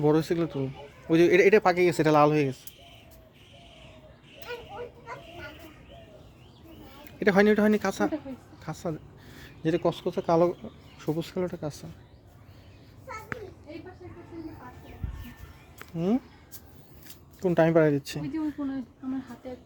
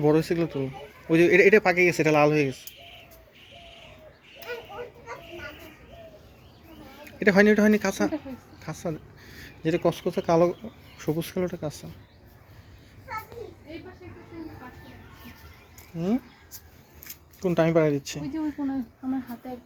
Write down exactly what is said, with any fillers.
বড় হয়েছিল তো, ওই যে এটা এটা পাকে গেছে, এটা লাল হয়ে গেছে। এটা হয়নি, এটা হয়নি, কাঁচা কাঁচা যেটা কসকসা কালো সবুজ কালো, ওটা কাঁচা। হুম কোনটা আমি পাড়াই দিচ্ছি?